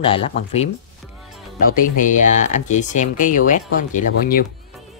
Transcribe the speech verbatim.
đề lắp bàn phím. Đầu tiên thì anh chị xem cái u ét của anh chị là bao nhiêu.